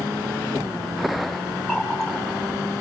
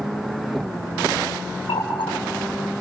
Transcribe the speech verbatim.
(no speech)